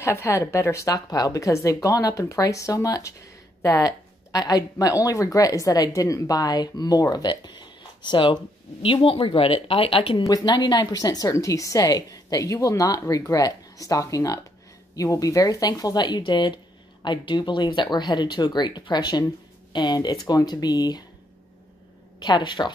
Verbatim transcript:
have had a better stockpile because they've gone up in price so much that I, I my only regret is that I didn't buy more of it. So you won't regret it. I, I can with ninety-nine percent certainty say that you will not regret stocking up. You will be very thankful that you did. I do believe that we're headed to a Great Depression and it's going to be catastrophic.